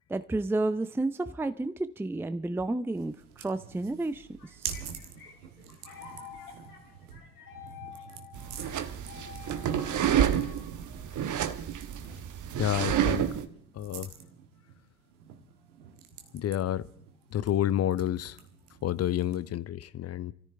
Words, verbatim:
that preserves a sense of identity and belonging across generations. Yeah, I think uh, they are the role models for the younger generation, and